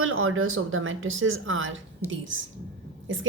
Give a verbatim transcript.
orders of the matrices are these.